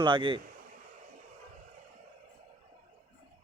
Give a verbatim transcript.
লাগে।